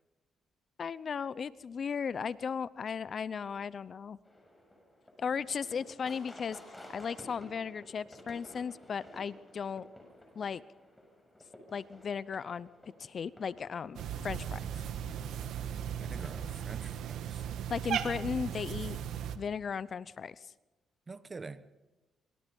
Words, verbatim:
I know, it's weird. I don't, I, I know, I don't know. Or it's just, it's funny because I like salt and vinegar chips, for instance, but I don't like, like vinegar on potato, like um, French fries. Vinegar on French fries? Like in Britain, they eat vinegar on French fries. No kidding.